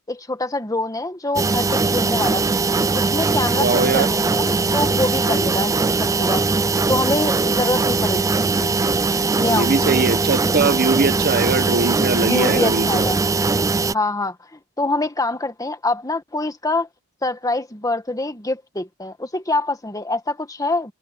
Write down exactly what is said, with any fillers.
एक छोटा-सा ड्रोन है जो घर तक उड़ने वाला है। उसमें कैमरा वाह फिट कर यार! देंगे ना तो वो भी कर देगा ये सब पूरा। तो हमें ज़रूरत नहीं पड़ेगी। ये ये हाँ। भी सही है, छत का व्यू भी अच्छा आएगा ड्रोन से अलग ही व्यू भी आएगा अच्छा बिल्कुल। आएगा। हाँ, हाँ। तो हम एक काम करते हैं, अब ना कोई इसका सरप्राइज़ बर्थडे गिफ्ट देखते हैं। उसे क्या पसंद है? ऐसा कुछ है?